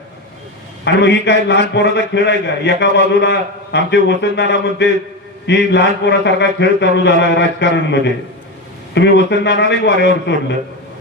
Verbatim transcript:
आणि मग ही काय लहान पोराचा खेळ आहे का? एका बाजूला आमचे वसंतनाना म्हणते की लहान पोरासारखा खेळ चालू झाला राजकारण मध्ये. तुम्ही वसंतनाना नाही वाऱ्यावर सोडलं,